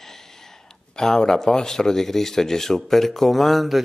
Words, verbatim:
Paolo, apostolo di Cristo Gesù, per comando